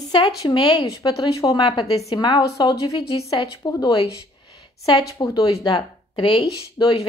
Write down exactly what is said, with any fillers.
sete meios, para transformar para decimal, é só eu dividir sete por dois. sete por dois dá três, dois